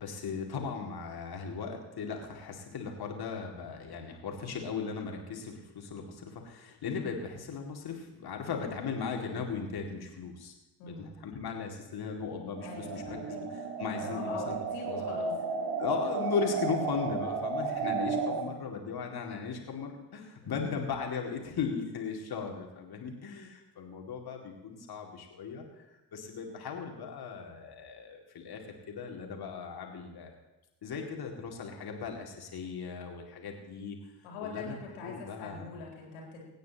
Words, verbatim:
بس طبعًا مع الوقت لأ، خ حسّيت إن الحوار ده بقى يعني حوار فاشل أوي، اللي أنا ما أركّزش في الفلوس اللي باصرفها، لإن بقيت باحس إن أنا باصرف عارفة باتعامل معاها كإنّها بوينتات مش فلوس، بقيت إمم. باتعامل معاها على أساس إن هي نُقط بقى مش فلوس، مش مركّز هُم عايزين أيوه، مثلًا بتطير وخلاص. آه no risk no fun بقى فاهمة، إحنا هنعيش كام مرّة بادّيها وعدها هنعيش كام مرّة، باندم بقى عليها بقية ال الشهر فاهماني، فالموضوع بقى بيكون صعب شوية، بس بقيت باحاول بقى في الآخر كده اللي أنا بقى أعمل زي كده دراسة للحاجات بقى الأساسية والحاجات دي، ما هو واللي ده أنا اللي كنت باحاول عايزة بقى أسأله لك، أنت بت